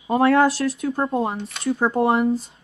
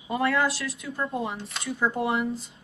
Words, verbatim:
Oh my gosh, there's two purple ones. Two purple ones.